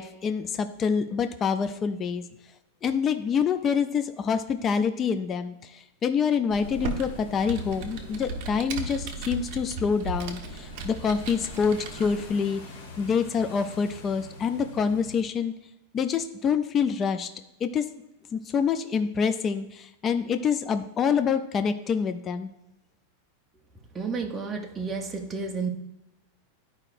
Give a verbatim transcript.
in subtle but powerful ways. And like you know, there is this hospitality in them. When you are invited into a Qatari home, the time just seems to slow down. The coffee is poured carefully, dates are offered first, and the conversation, they just don't feel rushed. It is so much impressing, and it is ab- all about connecting with them. Oh my god, yes, it is. And